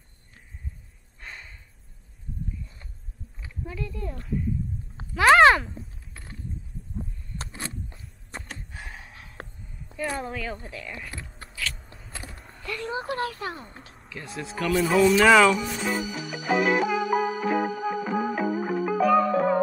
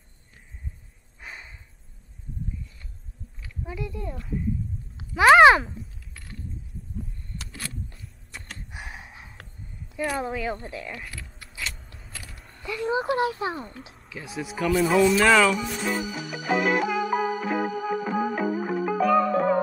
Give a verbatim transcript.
What did you do? Mom! They're all the way over there. Daddy, look what I found. Guess it's coming home now.